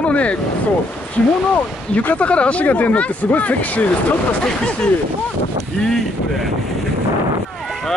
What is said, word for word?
このね、そう着物浴衣から足が出るのってすごいセクシーですよ。ちょっとセクシーいいこれ。